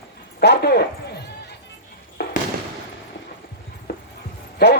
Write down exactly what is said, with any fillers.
காட்டு